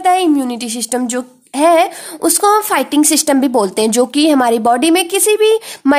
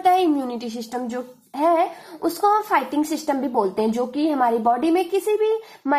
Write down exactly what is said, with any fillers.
immunity system जो है उसको हम फाइटिंग सिस्टम भी बोलते हैं, जो कि हमारी बॉडी में किसी भी